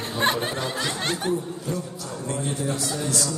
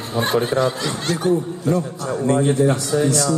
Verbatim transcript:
On kolikrát... Děkuju. No, a uvádí se nějak